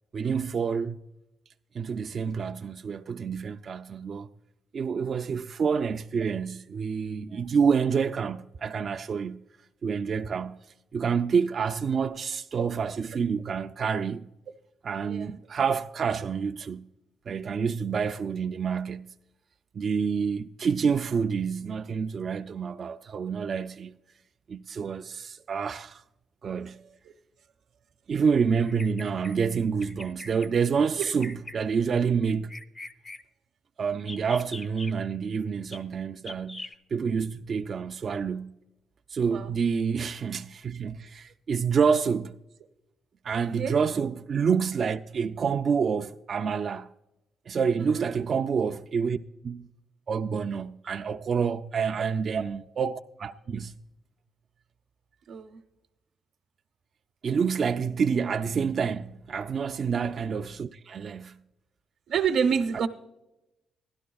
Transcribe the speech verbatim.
We didn't fall into the same platoons. We were put in different platoons, but it, wa- it was a fun experience. We you will enjoy camp. I can assure you, you will enjoy camp. You can take as much stuff as you feel you can carry, Yeah. and have cash on you too that you can use to buy food in the market. The kitchen food is nothing to write home about. I will not lie to you. It was ah God. Even remembering it now, I'm getting goosebumps. There, there's one soup that they usually make um, in the afternoon and in the evening sometimes that people used to take um, swallow. So Wow. the it's draw soup, and the draw Okay. soup looks like a combo of amala. Sorry, it looks like a combo of ewe, ogbono, and okoro and, and um, okra and beans. Oh. It looks like the three at the same time. I've not seen that kind of soup in my life. Maybe they mix the com-